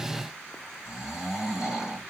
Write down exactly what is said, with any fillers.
(no speech)